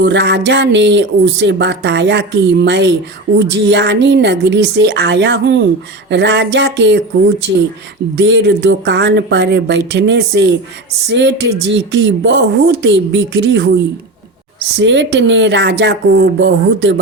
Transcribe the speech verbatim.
राजा ने उसे बताया कि मैं उजियानी नगरी से आया हूँ। राजा के कुछ देर दुकान पर बैठने से सेठ जी की बहुत बिक्री हुई। सेठ ने राजा को बहुत